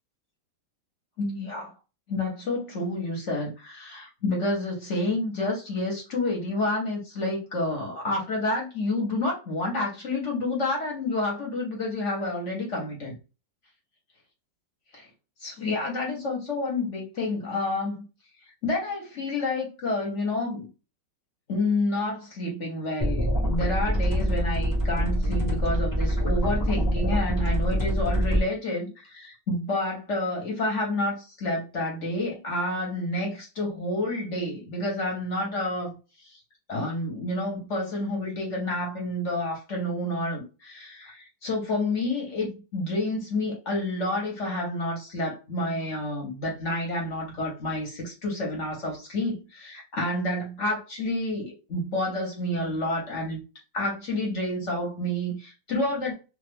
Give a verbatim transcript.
Yeah, that's so true, you said. Because it's saying just yes to anyone, it's like uh, after that, you do not want actually to do that, and you have to do it because you have already committed. So, yeah, that is also one big thing. Um, then I feel like, uh, you know, not sleeping well. There are days when I can't sleep because of this overthinking, and I know it is all related. But uh, if I have not slept that day, uh, next whole day, because I'm not a, um, you know, person who will take a nap in the afternoon, or so for me, it drains me a lot if I have not slept my uh, that night. I've not got my six to seven hours of sleep, and that actually bothers me a lot, and it actually drains out me throughout the